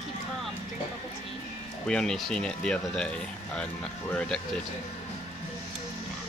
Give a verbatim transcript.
Keep calm, drink bubble tea. We only seen it the other day and we're addicted.